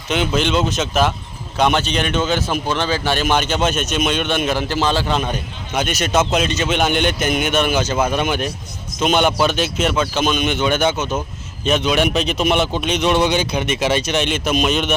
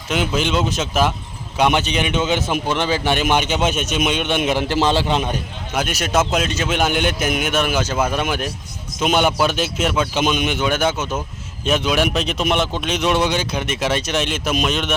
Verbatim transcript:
तुम्ही बैल बघू शकता, कामाची गॅरंटी वगैरे संपूर्ण भेटणार आहे. मार्क्या भाषेचे मयूर धनगरन ते मालक राहणार आहे. अतिशय टॉप क्वालिटीचे बैल आणलेले आहेत त्यांनी धरणगावच्या बाजारामध्ये. तुम्हाला परत एक फेरफटका म्हणून मी जोड्या दाखवतो. या जोड्यांपैकी तुम्हाला कुठलीही जोड वगैरे खरेदी करायची राहिली तर मयूर